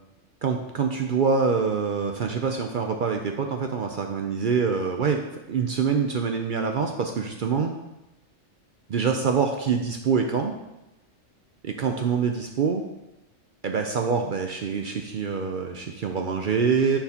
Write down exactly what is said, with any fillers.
Quand quand tu dois, heu, enfin, je sais pas si on fait un repas avec des potes, en fait, on va s'organiser, heu, ouais, une semaine, une semaine et demie à l'avance parce que justement, déjà savoir qui est dispo et quand et quand tout le monde est dispo et bah, savoir, beh, chez chez qui, heu, chez qui on va manger.